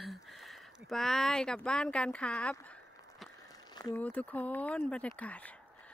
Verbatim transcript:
ไปกลับบ้านกันครับดูทุกคนบรรยากาศ